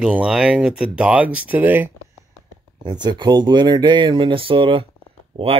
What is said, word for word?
lying with the dogs today. It's a cold winter day in Minnesota. Watch